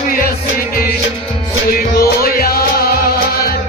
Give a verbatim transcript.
Yasini soy go yaar